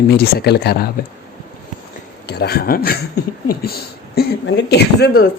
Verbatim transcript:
मेरी शक्ल खराब है। कह रहा हाँ मैंने कैसे दोस्त